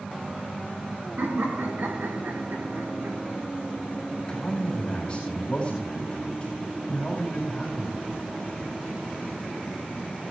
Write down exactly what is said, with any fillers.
Kind of embarrassing, wasn't it? And how did it happen?